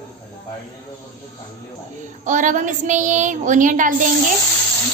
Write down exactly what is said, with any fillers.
और अब हम इसमें ये ओनियन डाल देंगे।